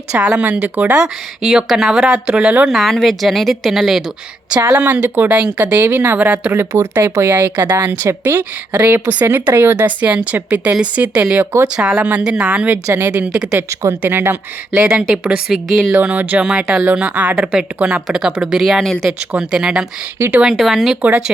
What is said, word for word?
చాలామంది కూడా ఈ యొక్క నవరాత్రులలో నాన్ వెజ్ అనేది తినలేదు. చాలామంది కూడా ఇంకా దేవి నవరాత్రులు పూర్తయిపోయాయి కదా అని చెప్పి రేపు శని త్రయోదశి అని చెప్పి తెలిసి తెలియకో చాలామంది నాన్ వెజ్ అనేది ఇంటికి తెచ్చుకొని తినడం, లేదంటే ఇప్పుడు స్విగ్గీల్లోనో జొమాటోల్లోనో ఆర్డర్ పెట్టుకొని అప్పటికప్పుడు బిర్యానీలు తెచ్చుకొని తినడం, ఇటువంటివన్నీ కూడా